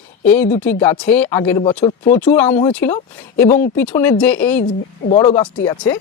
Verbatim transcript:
এই দুটি গাছে আগের বছর প্রচুর আম হয়েছিল এবং পিছনের যে এই বড় গাছটি আছে